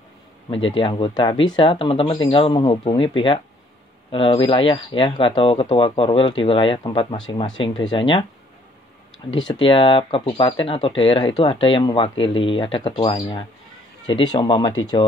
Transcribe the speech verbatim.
menjadi anggota. Bisa teman-teman tinggal menghubungi pihak e, wilayah ya, atau ketua Korwil di wilayah tempat masing-masing. Biasanya di setiap kabupaten atau daerah itu ada yang mewakili, ada ketuanya. Jadi seumpama di Jawa